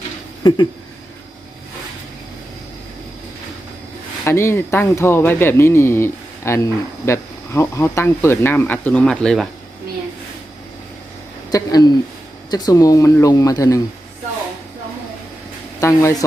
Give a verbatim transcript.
อันนี้ตั้งท่อไว้แบบนี้นี่อันแบบเฮาเฮาตั้งเปิดน้ำอัตโนมัติเลยป่ะแม่นจักอันจักชั่วโมงมันลงมาเท่านึงสองชั่วโมงตั้งไว้